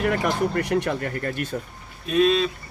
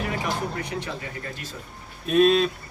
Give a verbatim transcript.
ਜਿਹੜਾ ਕਾਫੀ ਆਪਰੇਸ਼ਨ ਚੱਲ ਰਿਹਾ ਹੈਗਾ ਜੀ ਸਰ, ਇਹ